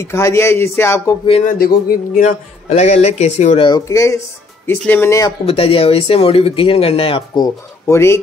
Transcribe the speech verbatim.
दिखा दिया है, जिससे आपको फिर ना देखो कि ना अलग अलग कैसे हो रहा है। ओके गाइस, इसलिए मैंने आपको बता दिया है, ऐसे मॉडिफिकेशन करना है आपको। और एक